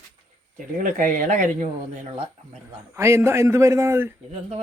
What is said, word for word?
ചെടികൾ ഇല കരിഞ്ഞു പോകുന്നതിനുള്ള മരുന്നാണ്. ആ എന്താ എന്ത് മരുന്നാണ് അത്? ഇതെന്താ